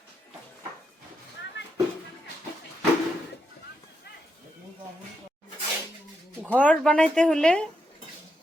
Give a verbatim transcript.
ঘর বানাইতে হলে